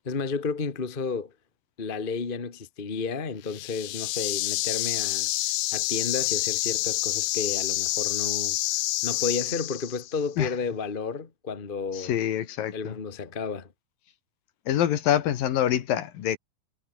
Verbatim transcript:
Es más, yo creo que incluso la ley ya no existiría, entonces, no sé, meterme a, a tiendas y hacer ciertas cosas que a lo mejor no, no podía hacer, porque pues todo pierde valor cuando Sí, el exacto. mundo se acaba. Es lo que estaba pensando ahorita, de